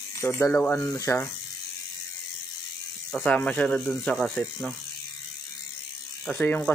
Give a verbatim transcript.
So dalawan siya. Kasama siya na dun sa cassette, no? Kasi yung